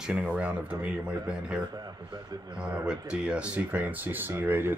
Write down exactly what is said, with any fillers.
tuning around of the medium wave band here uh, with the uh, C-Crane C C rated